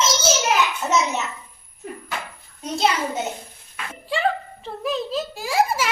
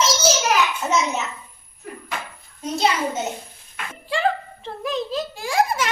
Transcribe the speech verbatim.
അതറിയില്ല എനിക്കാണ് കൂടുതൽ